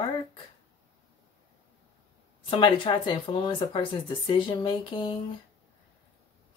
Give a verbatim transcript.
dark. Somebody tried to influence a person's decision making.